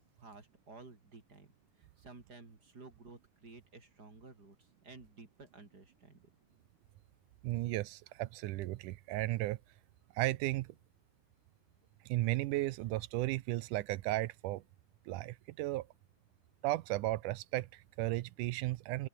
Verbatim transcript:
fast all the time. Sometimes slow growth create a stronger roots and deeper understanding. Mm, yes, absolutely. And uh, I think in many ways, the story feels like a guide for life. It uh, talks about respect, courage, patience, and